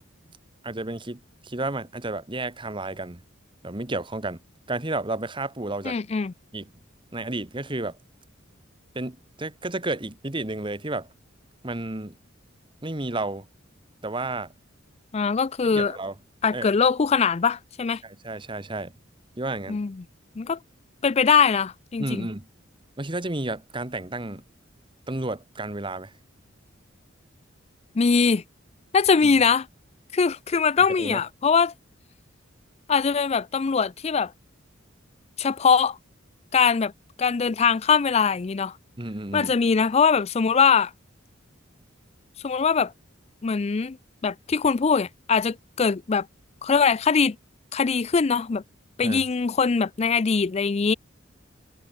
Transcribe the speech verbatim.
อาจจะเป็นคิดคิดว่ามันอาจจะแบบแยกไทม์ไลน์กันแบบไม่เกี่ยวข้องกันการที่เราเราไปฆ่าปู่เราจากอืมอืมอีกในอดีตก็คือแบบเป็นจะก็จะเกิดอีกมิติหนึ่งเลยที่แบบมันไม่มีเราแต่ว่าอ่าก็คือเกี่ยวกับเราอาจเออเกิดโลกคู่ขนานปะใช่ไหมใช่ใช่ใช่ใช่คิดว่าอย่างนั้นอืมมันก็เป็นไปได้นะจริงอืมอืมเราคิดว่าจะมีแบบการแต่งตั้งตำรวจการเวลาไหมๆมีน่าจะมีนะคือคือมันต้องมีเป็นกันเองไหมอ่ะเพราะว่าอาจจะเป็นแบบตำรวจที่แบบเฉพาะการแบบการเดินทางข้ามเวลาอย่างนี้เนาะอืมอืมอืมมันอาจจะมีนะเพราะว่าแบบสมมุติว่า สมมติว่าแบบเหมือนแบบที่คุณพูดเนี่ยอาจจะเกิดแบบเขาเรียกว่าอะไรคดีคดีขึ้นเนาะแบบไปยิงเออคนแบบในอดีตอะไรอย่างนี้